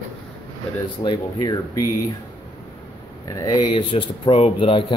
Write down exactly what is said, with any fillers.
that is labeled here B, and A is just a probe that I kind